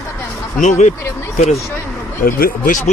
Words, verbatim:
Ну ви перед... ви, ви ж